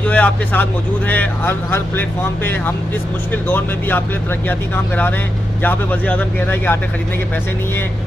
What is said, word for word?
जो है आपके साथ मौजूद है हर हर प्लेटफॉर्म पे। हम इस मुश्किल दौर में भी आपके लिए तरक्याती काम करा रहे हैं। जहाँ पे वज़ीर आज़म कह रहा है कि आटे खरीदने के पैसे नहीं है,